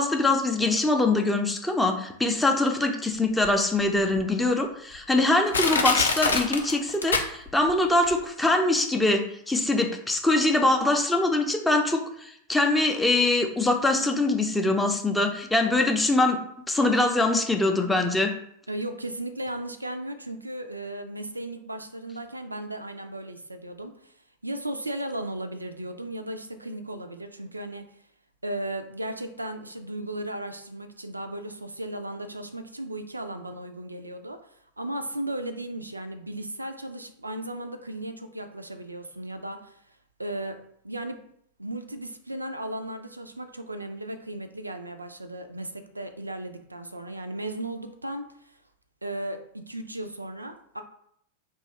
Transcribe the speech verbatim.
Aslında biraz biz gelişim alanında görmüştük ama bilişsel tarafı da kesinlikle araştırmaya değerini biliyorum. Hani her ne kadar o başlıklar ilgimi çekse de ben bunu daha çok fenmiş gibi hissedip psikolojiyle bağdaştıramadığım için ben çok kendimi e, uzaklaştırdığım gibi hissediyorum aslında. Yani böyle düşünmem sana biraz yanlış geliyordur bence. E, Yok, kesinlikle yanlış gelmiyor çünkü e, mesleğin ilk başlarındayken ben de aynen böyle hissediyordum. Ya sosyal alan olabilir diyordum ya da işte klinik olabilir. Çünkü hani e, gerçekten işte duyguları araştırmak için daha böyle sosyal alanda çalışmak için bu iki alan bana uygun geliyordu. Ama aslında öyle değilmiş, yani bilişsel çalışıp aynı zamanda kliniğe çok yaklaşabiliyorsun ya da e, yani multidisipliner alanlarda çalışmak çok önemli ve kıymetli gelmeye başladı meslekte ilerledikten sonra. Yani mezun olduktan iki üç yıl sonra